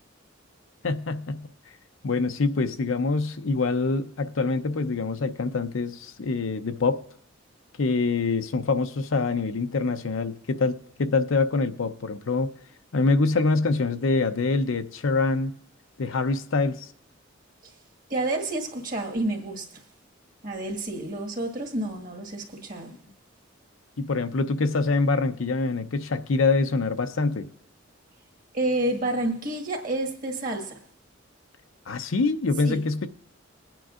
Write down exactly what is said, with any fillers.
Bueno, sí, pues digamos, igual actualmente, pues digamos, hay cantantes eh, de pop que son famosos a nivel internacional. ¿Qué tal, qué tal te va con el pop? Por ejemplo, a mí me gustan algunas canciones de Adele, de Ed Sheeran, de Harry Styles. De Adele sí he escuchado y me gusta. Adele sí, los otros no, no los he escuchado. Y por ejemplo, tú que estás allá en Barranquilla, me imagino que Shakira debe sonar bastante. Eh, Barranquilla es de salsa, Ah, sí, yo pensé que, sí. escu-